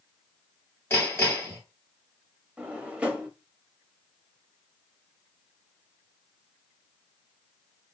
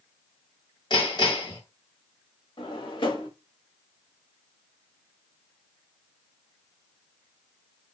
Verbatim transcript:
(no speech)